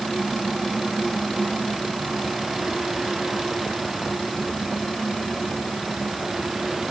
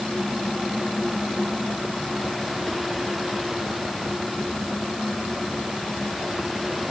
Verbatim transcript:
(no speech)